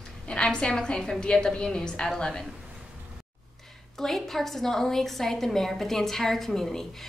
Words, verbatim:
And I'm Sarah McLean from D F W News at eleven. Glade Parks does not only excite the mayor, but the entire community.